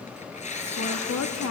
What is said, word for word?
Four, four,